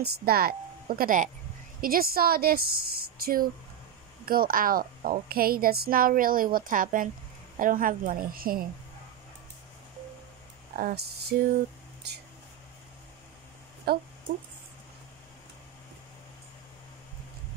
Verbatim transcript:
What's that? Look at that. You just saw this to go out. Okay, that's not really what happened. I don't have money. A suit. Oh, oops.